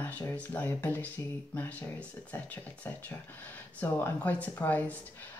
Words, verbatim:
matters, liability matters, et cetera, et cetera. So I'm quite surprised